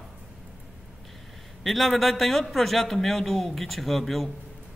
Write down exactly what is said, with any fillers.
Ele, na verdade, está em outro projeto meu do GitHub. Eu